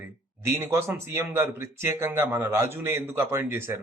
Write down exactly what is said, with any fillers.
దీనికోసం సీఎం గారు ప్రత్యేకంగా మన రాజునే ఎందుకు అపాయింట్ చేశారు?